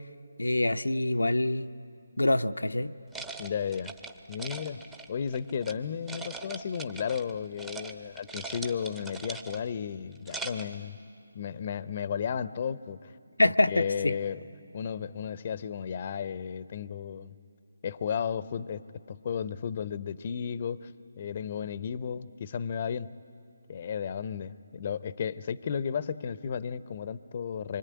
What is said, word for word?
eh, así igual grosos, ¿cachai? Ya, ya. Mira. Oye, ¿sabes qué? También me, me pasó así como, claro, que al principio me metía a jugar y, claro, me, me, me, me goleaban todos, po, Sí. porque uno, uno decía así como, ya, eh, tengo, he jugado fut- est- estos juegos de fútbol desde chico, eh, tengo buen equipo, quizás me va bien. ¿Qué? ¿De dónde? Lo- es que, ¿sabes qué? Lo que pasa es que en el FIFA tienes como tanto